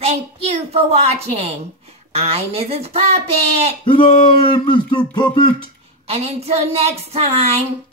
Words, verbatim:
Thank you for watching. I'm Missus Puppet. And I'm Mister Puppet. And until next time...